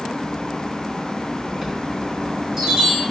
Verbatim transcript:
(no speech)